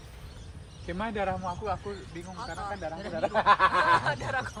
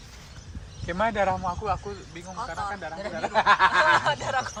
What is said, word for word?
Gimana darahmu? Aku aku bingung. Kotor. Karena kan darahku darah. Oh, darahku.